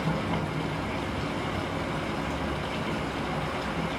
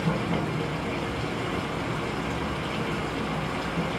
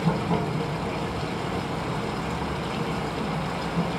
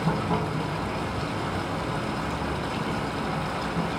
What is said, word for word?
(no speech)